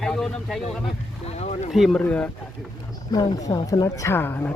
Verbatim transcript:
ทีมเรือนางสาวธนชชานะ